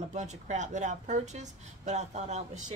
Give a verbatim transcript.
a bunch of crap that I purchased, but I thought I would share.